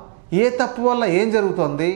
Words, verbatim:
ఏ తప్పు వల్ల ఏం జరుగుతుంది,